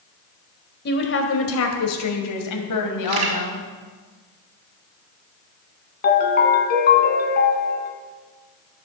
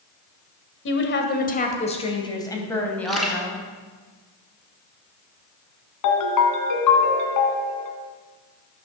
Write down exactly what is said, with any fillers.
He would have them attack the strangers and burn the Argo.